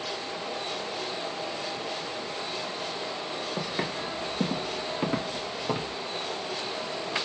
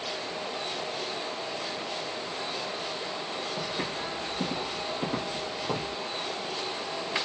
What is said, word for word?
(no speech)